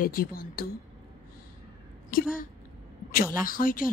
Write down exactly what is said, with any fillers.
জীৱনটো কিবা জলাশয়